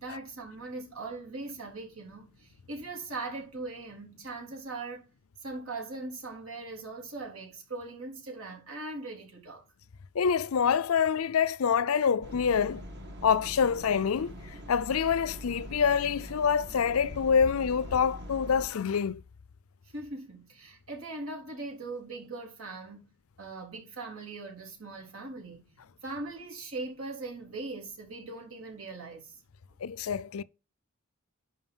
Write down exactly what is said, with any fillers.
that someone is always awake, you know. If you're sad at two a m, chances are some cousin somewhere is also awake, scrolling Instagram and ready to talk. In a small family, that's not an opinion. Options, I mean. Everyone is sleepy early. If you are sad at two a m, you talk to the ceiling. At the end of the day, though, big or fam, uh, big family or the small family, families shape us in ways we don't even realize. Exactly.